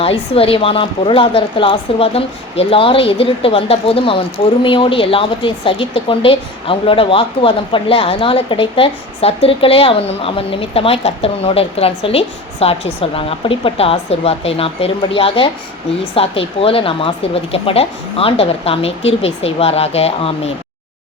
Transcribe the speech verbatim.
ஐஸ்வர்யமான பொருளாதாரத்தில் ஆசீர்வாதம். எல்லாரும் எதிரிட்டு வந்த போதும் அவன் பொறுமையோடு எல்லாவற்றையும் சகித்து கொண்டு அவங்களோட வாக்குவாதம் பண்ணல. அதனால் கிடைத்த சத்துருக்களே அவன் அவன் நிமித்தமாய் கர்த்தரனோடு இருக்கிறான்னு சொல்லி சாட்சி சொல்கிறாங்க. அப்படிப்பட்ட ஆசீர்வாதத்தை நாம் பெரும்படியாக ஈசாக்கை போல நாம் ஆசீர்வதிக்கப்பட ஆண்டவர் தாமே கிருபை செய்வாராக. ஆமேன்.